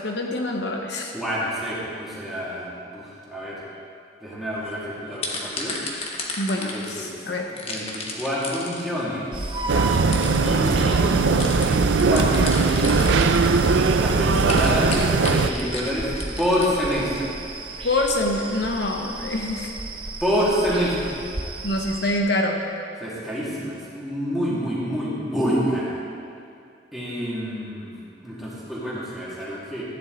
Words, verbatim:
setenta y uno dólares. Bueno, sí, o sea, a ver, déjame dar la calculadora rápido. Bueno, pues, a ver. veinticuatro millones. Por semestre. Por semestre, no. Por semestre. No, sí está bien caro. O sea, es carísimo, es muy, muy, muy, muy caro. Eh, entonces, pues bueno, o sea, es algo que